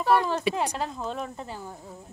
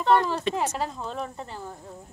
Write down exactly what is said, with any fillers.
వస్తే ఎక్కడ హోల్ ఉంటదేమో